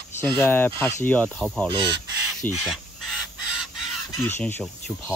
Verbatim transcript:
现在怕是又要逃跑喽，试一下，一伸手就跑。